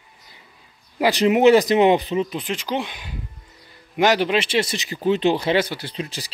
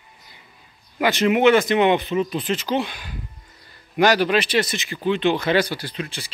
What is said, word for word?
Значи не мога да снимам абсолютно всичко. Най-добре ще е всички, които харесват исторически